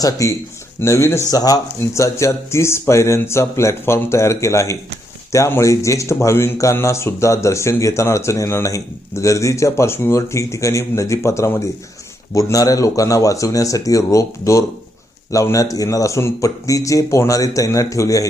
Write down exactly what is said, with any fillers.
साठी नवीन सहा इंचाच्या तीस पायऱ्यांचा प्लॅटफॉर्म तयार केला आहे। त्यामुळे ज्येष्ठ भाविकांना सुद्धा दर्शन घेताना अडचण येणार नाही। गर्दीच्या पार्श्वभूमीवर ठिकठिकाणी नदीपात्रामध्ये बुडणाऱ्या लोकांना वाचवण्यासाठी रोप दोर लावण्यात येणार असून पट्टीचे पोहणारे तैनात ठेवले आहेत।